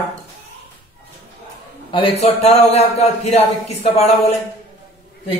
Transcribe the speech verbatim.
अब एक सौ अट्ठारह हो गया आपका, फिर आप इक्कीस का पहाड़ा बोले तो